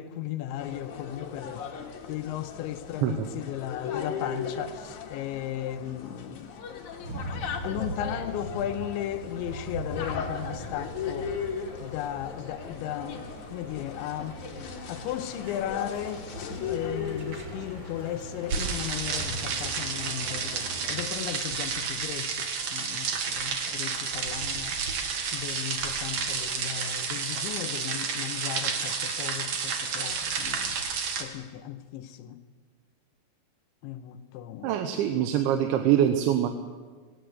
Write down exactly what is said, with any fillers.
culinarie o comunque dei nostri stravizi della, della pancia. Eh, allontanando quelle riesci ad avere anche un distacco da, da, da come dire, a, a considerare eh, lo spirito, l'essere in una maniera distaccata, in una maniera diversa. Ed è prendere anche gli antichi greci, i greci parlavano dell'importanza del, del digiuno e del mangiare certe cose, certe tecniche antichissime. È molto... Eh sì, mi sembra di capire, insomma,